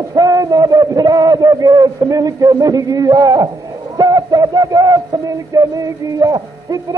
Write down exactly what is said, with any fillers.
सेना दे भिड़ा जगह मिल के नहीं गया, चाचा जगह मिल के नहीं गया।